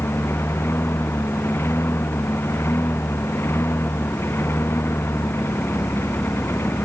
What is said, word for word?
(no speech)